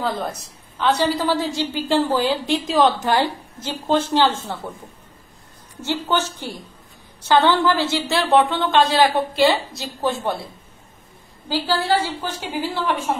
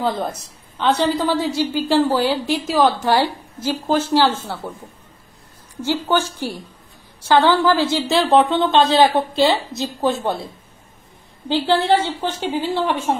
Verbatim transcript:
ভালো আছি। আজ আমি তোমাদের জীববিজ্ঞান বইয়ের দ্বিতীয় অধ্যায় জীবকোষ নিয়ে আলোচনা করব। জীবকোষ কি? সাধারণভাবে জীবদের গঠন ও কাজের একককে জীবকোষ বলে। বিজ্ঞানীরা জীবকোষকে বিভিন্নভাবে